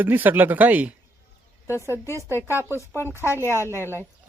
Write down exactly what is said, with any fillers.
निसटलं का काही? तसं दिसतंय, कापूस पण खाली आलेला आहे.